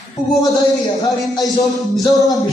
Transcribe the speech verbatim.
Pupunga tayo niya, karin ay so, misaw naman